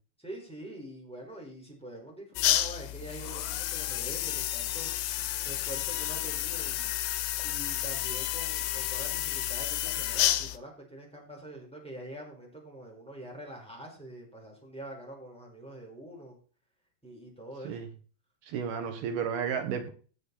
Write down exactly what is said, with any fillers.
Sí, sí, y bueno, y si podemos disfrutar ahora, es que ya es un momento que lo merece, con tanto esfuerzo que uno ha tenido y, y también con, con todas las dificultades que se generan y todas las cuestiones que han pasado, yo siento que ya llega el momento como de uno ya relajarse, de pasarse un día bacano con los amigos de uno y, y todo eso. Sí, sí, mano, sí, pero venga,